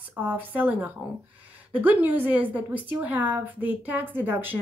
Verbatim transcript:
of selling a home. The good news is that we still have the tax deduction